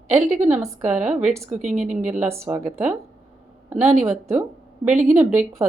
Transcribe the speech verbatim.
ಎಲ್ರಿಗೂ ನಮಸ್ಕಾರ. ವೇಟ್ಸ್ ಕುಕಿಂಗ್ಗೆ ನಿಮಗೆಲ್ಲ ಸ್ವಾಗತ. ನಾನಿವತ್ತು ಬೆಳಗಿನ ಬ್ರೇಕ್ಫಾಸ್ಟ್